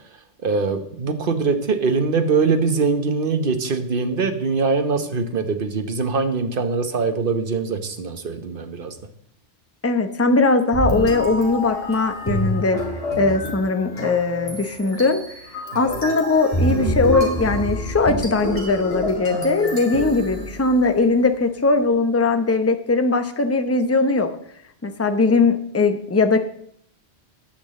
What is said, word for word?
Eee, bu kudreti elinde böyle bir zenginliği geçirdiğinde dünyaya nasıl hükmedebileceği, bizim hangi imkânlara sahip olabileceğimiz açısından söyledim ben biraz da. Evet, sen biraz daha olaya olumlu bakma yönünde, eee, sanırım, eee, düşündün. Aslında bu iyi bir şey ola yani şu açıdan güzel olabilirdi. Dediğin gibi şu anda elinde petrol bulunduran devletlerin başka bir vizyonu yok. Mesela bilim, eee, ya da